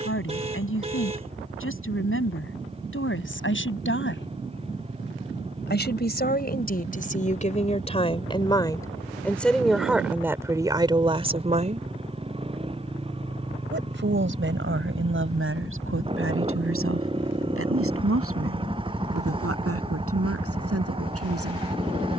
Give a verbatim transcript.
party, and you think, just to remember, Doris, I should die. I should be sorry indeed to see you giving your time and mind and setting your heart on that pretty idle lass of mine. What fools men are in love matters, quoth Patty to herself. At least most men, with a thought backward to Mark's sensible treason.